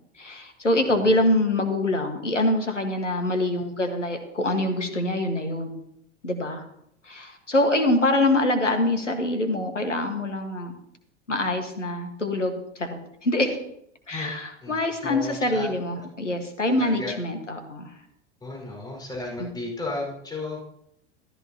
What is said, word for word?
So, ikaw bilang magulang, i-ano mo sa kanya na mali yung gano'n na kung ano yung gusto niya, yun na yun, 'di ba? So ayun, para lang maalagaan mo yung sarili mo, kailangan mo lang maayos na tulog, charot. Hindi, maayos na ano sa Oo, sarili mo, tsaka yes, time talaga management, oo. Oo 'no, salamat Mm. dito, ah, medyo